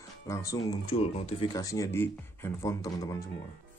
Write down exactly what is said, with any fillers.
langsung muncul notifikasinya di handphone teman-teman semua.